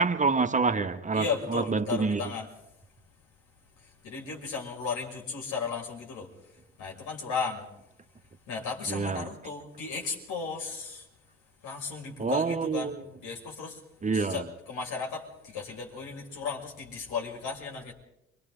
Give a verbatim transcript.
Kan kalau nggak salah ya, alat Iya betul, alat ditaruh bantunya di itu. tangan. Jadi dia bisa ngeluarin jutsu secara langsung gitu loh. Nah itu kan curang. Nah tapi sama Iya. Naruto diekspos, langsung dibuka gitu kan, Oh, diekspos terus iya. ke masyarakat dikasih lihat, oh ini curang, terus didiskualifikasi anaknya.